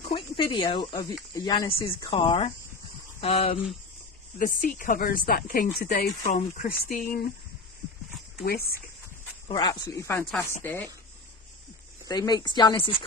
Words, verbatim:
quick video of Yanis's car. Um, the seat covers that came today from Christine Whisk were absolutely fantastic. They make Yanis's